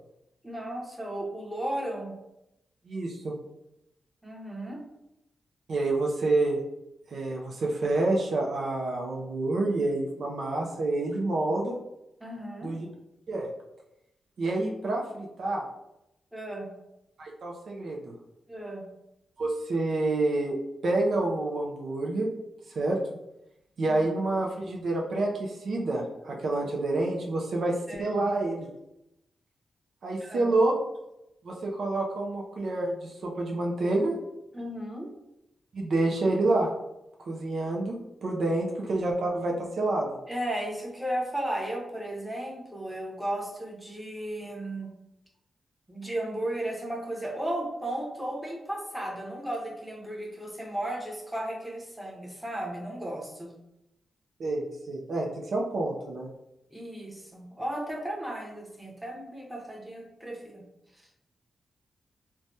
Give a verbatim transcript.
Nossa, o, o louro? Isso. E aí você, é, você fecha a, o angu e aí amassa ele, molda do Uhum. jeito que é. E aí, para fritar, Ah, aí tá o segredo. ah, Você pega o hambúrguer, certo? E aí, numa frigideira pré-aquecida, aquela antiaderente, você vai sei. selar ele. Aí Ah, selou, você coloca uma colher de sopa de manteiga uhum. e deixa ele lá, cozinhando por dentro, porque já tá, vai estar selado. É, isso que eu ia falar. Eu, por exemplo, eu gosto de, de hambúrguer, assim, uma coisa ou ponto ou bem passado. Eu não gosto daquele hambúrguer que você morde e escorre aquele sangue, sabe? Não gosto. Sei, sei. É, tem que ser ao ponto, né? Isso. Ou até pra mais, assim, até bem passadinho eu prefiro.